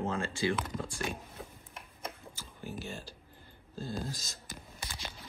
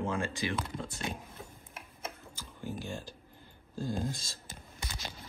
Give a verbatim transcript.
want it to. Let's see if we can get this.